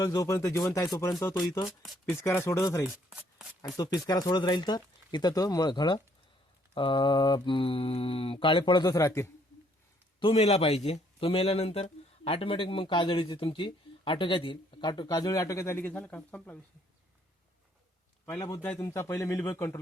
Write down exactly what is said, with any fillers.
जोपर्यंत जिवंत आहे तोपर्यंत तो इथं पिचकारा सोडतच राहील आणि तो पिचकारा सोडत राहील तर इथं तो घडं काळे पडतच राहतील. तो मेला पाहिजे. तो मेल्यानंतर ऑटोमॅटिक मग काजळीची तुमची आटोक्यात येईल. काजळी आटोक्यात आली की झालं काम, संपला विषय. पहिला मुद्दा आहे तुमचा, पहिले मिलीबग कंट्रोल.